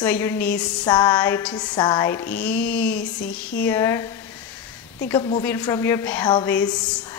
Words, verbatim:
Sway your knees side to side, easy here. Think of moving from your pelvis